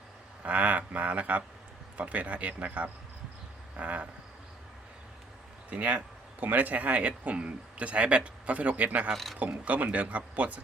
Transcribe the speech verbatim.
อ่ามาแล้วครับฟอสเฟต ห้า เอส นะครับอ่าทีเนี้ยผมไม่ได้ใช้ ห้า เอส ผมจะใช้แบตฟอสเฟต หก เอส นะครับผมก็เหมือนเดิมครับปลด